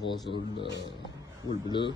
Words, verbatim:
Bonjour le boule bleu.